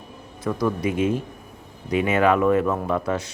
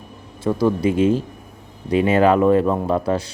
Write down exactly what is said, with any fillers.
চতুর্দিকেই দিনের আলো এবং বাতাস